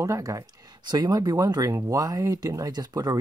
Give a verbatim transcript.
that guy. So you might be wondering, why didn't I just put a